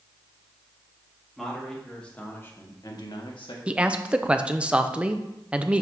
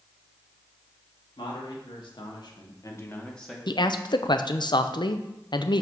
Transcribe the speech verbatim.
He asked the question softly and meekly.